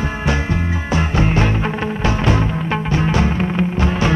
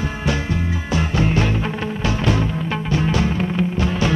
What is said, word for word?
(no speech)